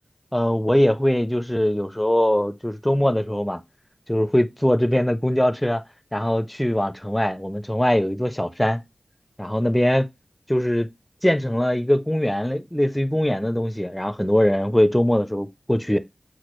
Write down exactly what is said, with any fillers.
嗯，我也会，就是有时候就是周末的时候嘛，就是会坐这边的公交车，然后去往城外。我们城外有一座小山，然后那边就是建成了一个公园，类类似于公园的东西，然后很多人会周末的时候过去。